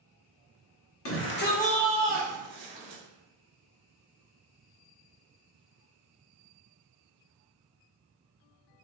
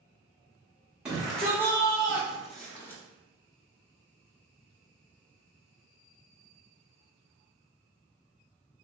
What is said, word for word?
Come on!